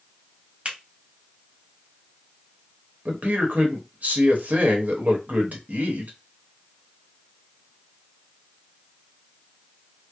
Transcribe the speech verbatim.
But Peter couldn't see a thing that looked good to eat.